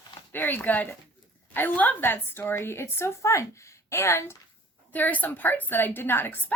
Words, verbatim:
Very good. I love that story. It's so fun. And there are some parts that I did not expect.